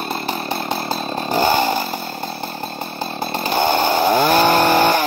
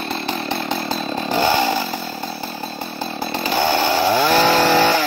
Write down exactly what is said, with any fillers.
(no speech)